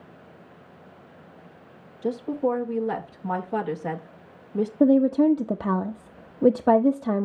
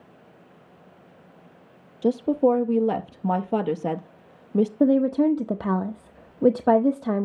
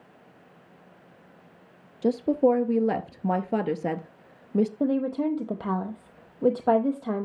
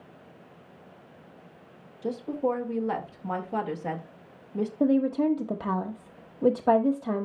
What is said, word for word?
Just before we left, my father said, Mister They returned to the palace, which by this time